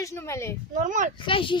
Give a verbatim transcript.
numele. Normal, ca și